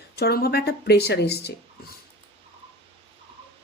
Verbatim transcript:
চরমভাবে একটা প্রেশার এসছে।